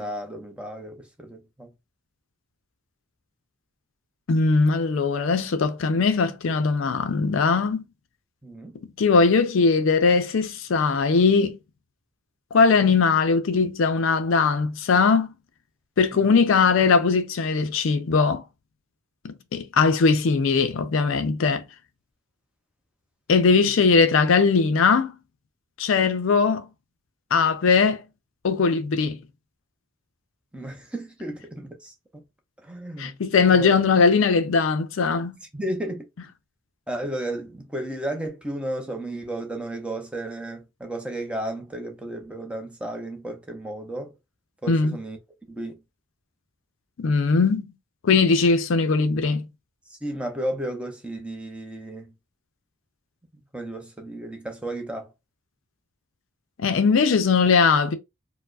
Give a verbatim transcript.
mi pare queste cose qua. Mm, allora, adesso tocca a me farti una domanda. Mm. Ti voglio chiedere se sai quale animale utilizza una danza per comunicare la posizione del cibo e- ai suoi simili, ovviamente. E devi scegliere tra gallina, cervo, ape o colibrì. Ma che ne so. Ti stai immaginando una gallina che danza? Sì. Allora, quelli là che più, non lo so, mi ricordano le cose, la cosa elegante che potrebbero danzare in qualche modo. Forse Mm, sono i libri. mm. Quindi dici che sono i colibrì. Sì, ma proprio così di, come ti posso dire, di casualità. E invece sono le api.